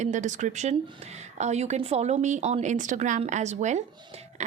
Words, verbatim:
in the description. Uh, you can follow me on Instagram as well.